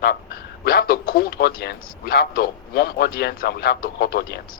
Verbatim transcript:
Now, we have the cold audience, we have the warm audience, and we have the hot audience.